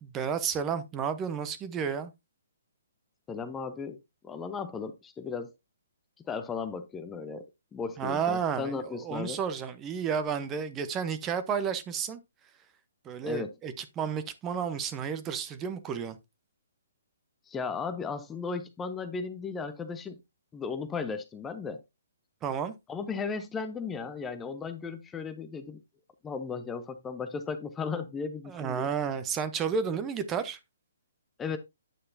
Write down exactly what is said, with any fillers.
Berat selam. Ne yapıyorsun? Nasıl gidiyor ya? Selam abi. Valla ne yapalım? İşte biraz gitar falan bakıyorum öyle. Boş dururken. Ha, Sen ne yapıyorsun onu abi? soracağım. İyi ya ben de. Geçen hikaye paylaşmışsın. Böyle Evet. ekipman mekipman almışsın. Hayırdır stüdyo mu kuruyorsun? Ya abi aslında o ekipmanlar benim değil arkadaşım da onu paylaştım ben de. Tamam. Ama bir heveslendim ya. Yani ondan görüp şöyle bir dedim. Allah Allah ya ufaktan başlasak mı falan diye bir düşündüm. Ha, sen çalıyordun değil mi gitar? Evet.